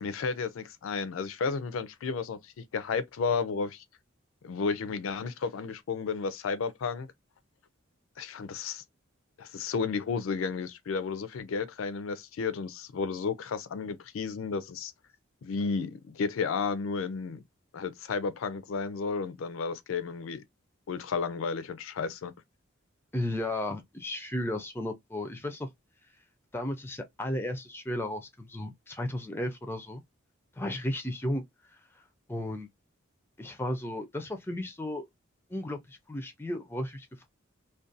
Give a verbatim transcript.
Mir fällt jetzt nichts ein. Also ich weiß auf jeden Fall ein Spiel, was noch richtig gehypt war, worauf ich, wo ich irgendwie gar nicht drauf angesprungen bin, war Cyberpunk. Ich fand das, das ist so in die Hose gegangen, dieses Spiel. Da wurde so viel Geld rein investiert und es wurde so krass angepriesen, dass es wie G T A nur in halt Cyberpunk sein soll und dann war das Game irgendwie ultra langweilig und scheiße. Ja, ich fühle das hundert Pro. Ich weiß noch, damals ist der allererste Trailer rauskam, so zweitausendelf oder so. Da war ich richtig jung. Und ich war so, das war für mich so ein unglaublich cooles Spiel, worauf ich mich gefreut